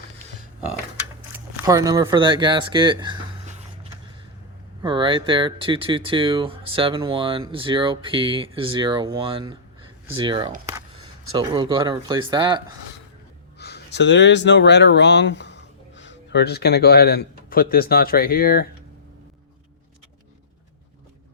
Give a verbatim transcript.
Uh, part number for that gasket right there, two two two seven one zero P zero one zero. So we'll go ahead and replace that. So there is no right or wrong. We're just going to go ahead and put this notch right here.